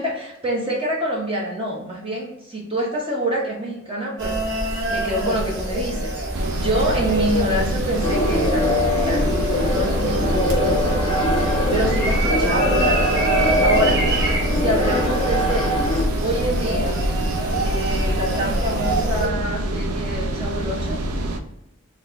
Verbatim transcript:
Pensé que era colombiana, no, más bien, si tú estás segura que es mexicana, pues me quedo con lo que tú me dices. Yo en mi ignorancia pensé que era mexicana, pero sí la he escuchado, ¿verdad? Ahora, si hablamos de series, hoy en día, eh, la tan famosa serie El Chavo del Ocho,